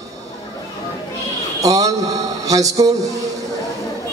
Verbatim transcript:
All high school